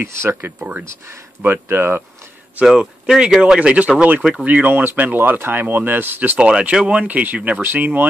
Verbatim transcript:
these circuit boards. But uh, so there you go. Like I say, just a really quick review. Don't want to spend a lot of time on this. Just thought I'd show one in case you've never seen one.